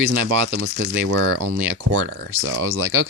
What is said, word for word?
The reason I bought them was because they were only a quarter, so I was like, okay.